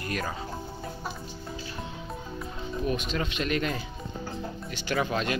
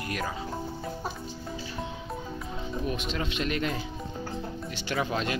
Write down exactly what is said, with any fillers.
ये रहा, वो उस तरफ चले गए, इस तरफ आ जाए